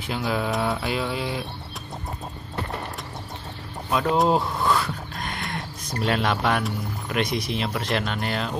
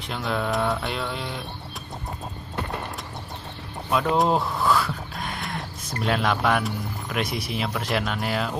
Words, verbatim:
Bisa nggak? Ayo, ayo. Waduh. sembilan puluh delapan presisinya persenannya.